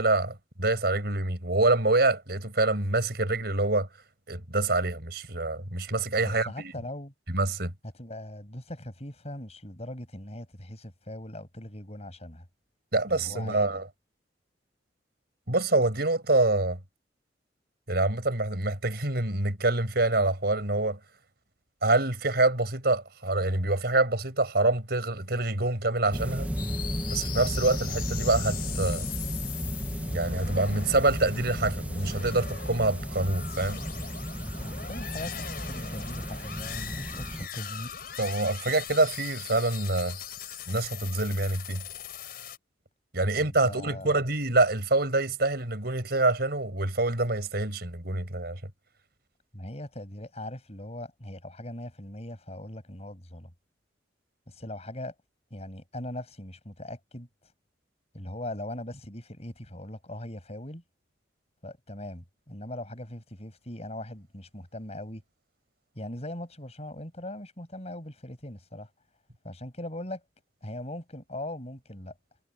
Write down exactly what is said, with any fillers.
طلع دايس على رجله اليمين، وهو لما وقع لقيته فعلا ماسك الرجل اللي هو اتداس عليها، مش مش ماسك اي حاجه بس حتى بي- لو بيمثل. هتبقى دوسة خفيفة، مش لدرجة إن هي تتحسب فاول أو تلغي جون عشانها. لا بس الموضوع عادي. ما، بص هو دي نقطه يعني عامه محت- محتاجين ن- نتكلم فيها يعني على حوار ان هو هل في حاجات بسيطه حر... يعني بيبقى في حاجات بسيطه حرام تغ... تلغي جون كامل عشانها، بس في نفس الوقت الحته دي بقى هت يعني هتبقى متسابه لتقدير الحكم، مش هتقدر تحكمها بقانون، فاهم؟ كل الحاجات بتتساب لتقدير الحكم، ده مفيش اوبشن تاني. طب هو فجأة كده في فعلا آه، ناس هتتظلم يعني كتير. يعني امتى هتقول الكرة آه، دي لا الفاول ده يستاهل ان الجون يتلغي عشانه، والفاول ده ما يستاهلش ان الجون يتلغي عشانه؟ ما هي تقدير، عارف اللي هو هي لو حاجة مية في المية فهقول لك إن هو اتظلم. بس لو حاجة يعني أنا نفسي مش متأكد، اللي هو لو أنا بس دي فرقتي فأقول لك اه هي فاول، فتمام. إنما لو حاجة فيفتي فيفتي، أنا واحد مش مهتم قوي، يعني زي ماتش برشلونة وإنتر، أنا مش مهتم قوي بالفرقتين الصراحة. فعشان كده بقول لك هي ممكن اه وممكن لا.